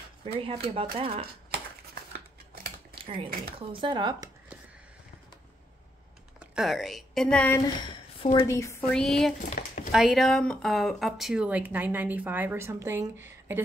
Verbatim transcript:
very happy about that. All right, let me close that up. All right, and then for the free item of up to like nine ninety-five or something,